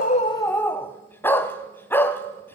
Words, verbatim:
(no speech)